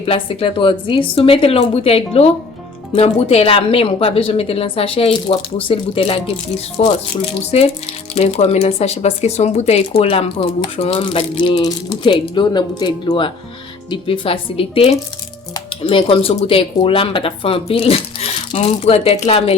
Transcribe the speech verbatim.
Plastique là tout dit, sous mettez dans bouteille de l'eau, dans bouteille là même, ou pas besoin mettre dans sachet, il faut pousser le bouteille là qui plus force pour le pousser, mais comme dans sachet parce que son bouteille cola prend bouchon, pas bien bouteille de l'eau dans bouteille de l'eau, il peut faciliter, mais comme son bouteille cola pas ta faire en pile, on prend tête là mais